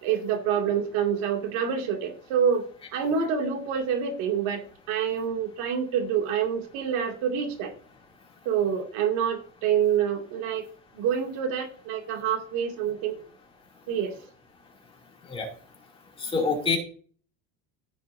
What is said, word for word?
if the problems comes out to troubleshoot it. So I know the loopholes, everything, but I am trying to do, I'm still have to reach that. So I'm not in uh, like going through that like a halfway something. So yes. Yeah. So okay.